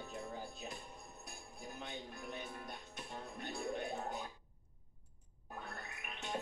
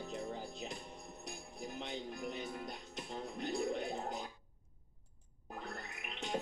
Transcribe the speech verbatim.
Raja, the mind blender, and the mind blender.